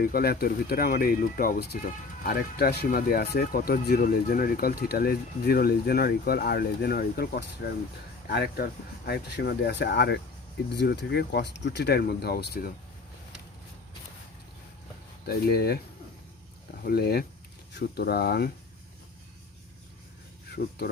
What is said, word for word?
Equal এতর ভিতরে আমার এই লুপটা অবস্থিত। আরেকটা সীমা দেওয়া আছে কত, zero less than or equal theta less zero less than or equal R less than or equal কস থিটার। আরেকটা আরেকটা সীমা দেওয়া আছে আর জিরো থেকে কস টু থিটার মধ্যে অবস্থিত। তাইলে তাহলে সুতরাং সুতরাং